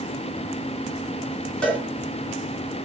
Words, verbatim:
(no speech)